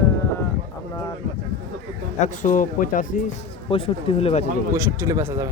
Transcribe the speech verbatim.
আপনার একশো পঁচাশি পঁয়ষট্টি হলে বেচা যাবে। পঁয়ষট্টি হলে বেচা যাবে।